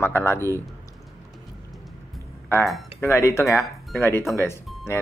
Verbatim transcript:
makan lagi. Eh, itu nggak dihitung ya, itu nggak dihitung guys.